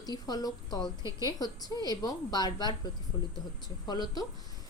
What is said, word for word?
প্রতিফলক তল থেকে হচ্ছে এবং বারবার প্রতিফলিত হচ্ছে, ফলত